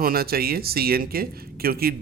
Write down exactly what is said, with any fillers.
होना चाहिए C N के, क्योंकि